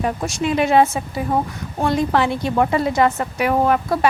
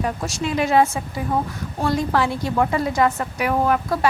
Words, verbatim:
कुछ नहीं ले जा सकते हो, ओनली पानी की बोतल ले जा सकते हो। आपको